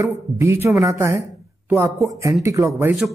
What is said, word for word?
वो बीच में बनाता है तो आपको एंटी क्लॉकवाइज जो